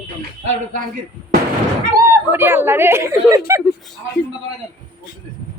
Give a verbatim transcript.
ওরে আল্লাহ রে